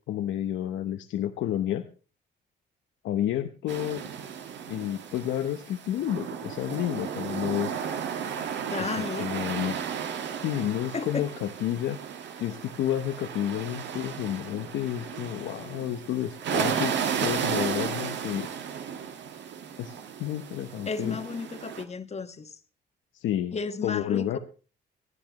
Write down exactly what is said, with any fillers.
como medio al estilo colonial, abierto, y pues la verdad es que es lindo, o sea, es lindo, pero no es, o sea, como, sí, no es como Capilla, y es que tú vas a Capilla y es puro remonte, y es como, wow, estos espacios, todos modernos, y es muy Es más interesante. bonito Capilla entonces. Y Sí, es más como rico. lugar.